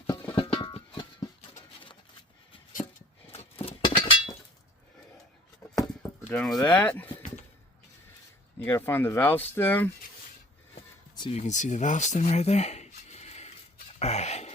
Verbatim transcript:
We're done with that. You gotta find the valve stem. Let's see if you can see the valve stem right there. All right.